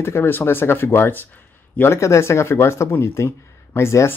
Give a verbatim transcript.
que a versão da S H Figuarts. E olha que a da S H Figuarts tá bonita, hein? Mas essa